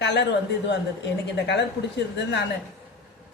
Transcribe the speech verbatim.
Colour வந்து இது வந்தது. எனக்கு இந்த கலர் பிடிச்சிருந்தது. நான்